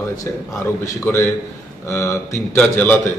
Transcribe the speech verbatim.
হয়েছে আরও বেশি করে তিনটা জেলাতে